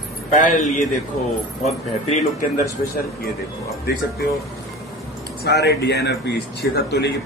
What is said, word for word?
पैल ये देखो बहुत बेहतरीन लुक के अंदर स्पेशल, ये देखो आप देख सकते हो सारे डिजाइनर पीस छह सात तोले की